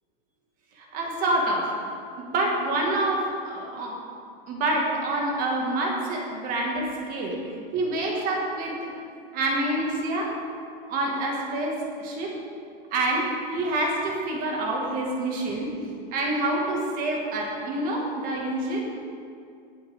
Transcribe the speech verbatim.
Uh, sort of, but one of, uh, but on a much grander scale. He wakes up with amnesia on a spaceship, and he has to figure out his mission and how to save Earth. You know the usual.